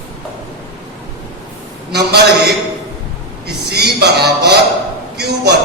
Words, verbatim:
number एक, इसी बराबर क्यू बटा